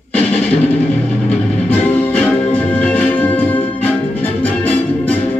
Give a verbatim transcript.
(no speech)